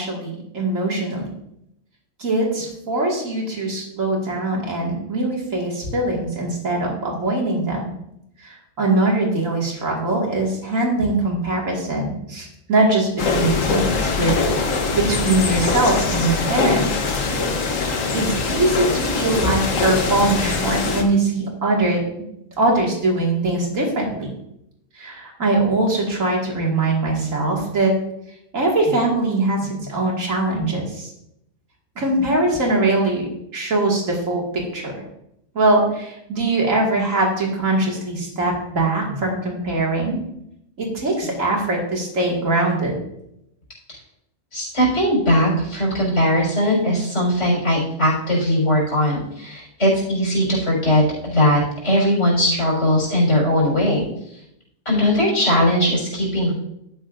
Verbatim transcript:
especially emotionally. Kids force you to slow down and really face feelings instead of avoiding them. Another daily struggle is handling comparison, not just between kids, but between yourself and your parents. It's easy to feel like you're falling short when you see other, others doing things differently. I also try to remind myself that every family has its own challenges. Comparison really shows the full picture. Well, do you ever have to consciously step back from comparing? It takes effort to stay grounded. Stepping back from comparison is something I actively work on. It's easy to forget that everyone struggles in their own way. Another challenge is keeping